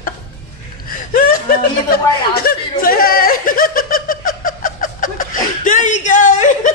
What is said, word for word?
Either way, I'll shoot away. There you go.